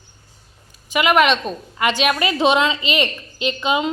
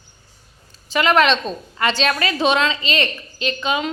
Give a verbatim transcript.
ચલો બાળકો, આજે આપણે ધોરણ એક એકમ